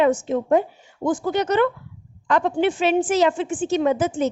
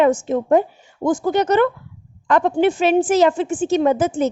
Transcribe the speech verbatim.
उसके ऊपर, उसको क्या करो आप अपने फ्रेंड से या फिर किसी की मदद ले